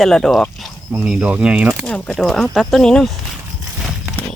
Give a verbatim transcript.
แต่ละดอกมองนี่ดอกใหญ่เนาะงามกระโดดเอาตัดตัวนี้น้ำนี่